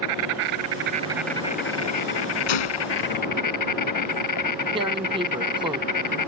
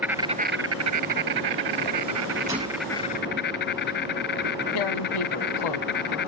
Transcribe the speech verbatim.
Carrying paper, cloak.